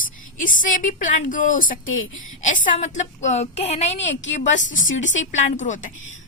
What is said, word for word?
इससे भी plant grow हो सकते हैं। ऐसा मतलब कहना ही नहीं है कि बस सीड से ही प्लांट ग्रो होता है।